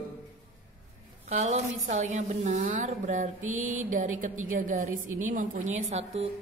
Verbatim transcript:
Kalau misalnya benar, berarti dari ketiga garis ini mempunyai satu